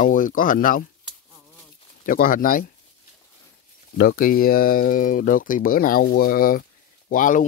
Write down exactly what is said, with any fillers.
Ôi, có hình không? Cho coi hình này. Được thì được thì bữa nào qua luôn.